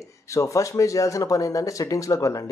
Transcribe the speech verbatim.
So first మీరు చేయాల్సిన పని ఏంటంటే సెట్టింగ్స్లోకి వెళ్ళండి.